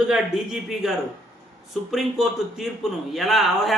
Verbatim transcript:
DGP గారు supreme court తీర్పును ఎలా అవహేళన